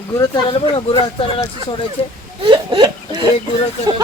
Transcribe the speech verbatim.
गुरं चरायला पण गुरं चरायला सोडायचे ते गुरं चरायला